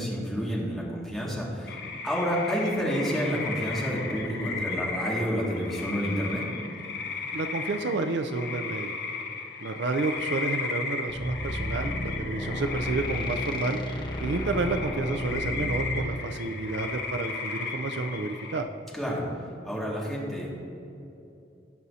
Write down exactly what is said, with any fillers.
influyen en la confianza. Ahora, ¿hay diferencia en la confianza del público entre la radio, la televisión o el internet? La confianza varía según la ley. La radio suele generar una relación más personal, la televisión se percibe como más formal y en internet la confianza suele ser menor por la facilidad de, para difundir información no verificada. Claro. Ahora, la gente